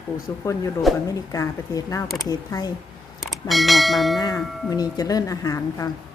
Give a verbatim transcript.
ผู้สุคนยุโรปอเมริกาประเทศลาวประเทศไทยบ้านนอกบ้านหน้ามื้อนี้เจริญอาหารค่ะ